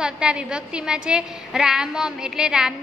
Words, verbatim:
અવતારી ભક્તિમાં છે રામમ એટલે રામ